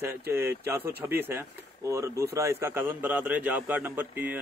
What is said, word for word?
चार सौ छब्बीस है और दूसरा इसका कज़न बरादर है, जॉब कार्ड नंबर